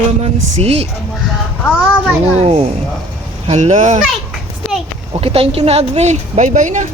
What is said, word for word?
Calamansi. Oh my God. Oh. Hala. Snake. Snake. Okay, thank you na, Adre. Bye-bye na.